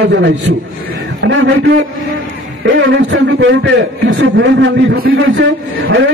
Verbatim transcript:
জনাইছো আমাৰ হয়তো এই অনুষ্ঠানটো কৰোঁতে কিছু ভুল ভ্ৰান্তি ঘটি গৈছে আৰু